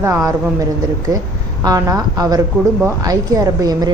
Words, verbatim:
ஆர்வம் இருந்திருக்கு. ஆனால் அவர் குடும்பம் ஐக்கிய அரபு எமிரேட்